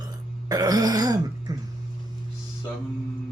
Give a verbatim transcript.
Seven.